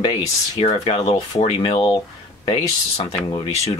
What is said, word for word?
base. Here I've got a little forty mil base, something would be suitable